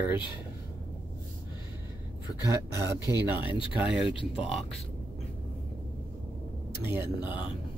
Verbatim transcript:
for uh, canines, coyotes and fox. And uh,